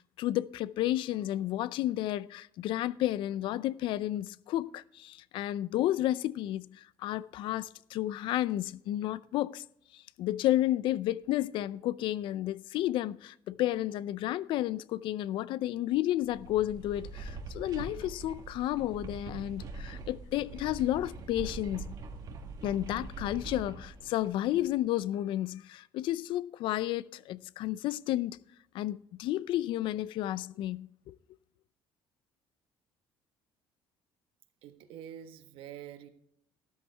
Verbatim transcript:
through the preparations and watching their grandparents or their parents cook. And those recipes are passed through hands, not books. The children, they witness them cooking and they see them, the parents and the grandparents cooking, and what are the ingredients that goes into it. So the life is so calm over there, and it, it, it has a lot of patience, and that culture survives in those moments, which is so quiet, it's consistent, and deeply human, if you ask me. It is very